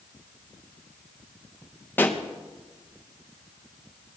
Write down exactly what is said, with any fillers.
(no speech)